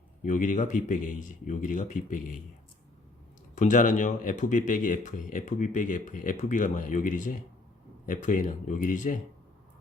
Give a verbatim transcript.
요 길이가 B 빼기 A지. 요 길이가 B 빼기 A예요. 분자는요, 에프비 빼기 에프에이, 에프비 빼기 에프에이, 에프비가 뭐야? 요 길이지? 에프에이는 요 길이지?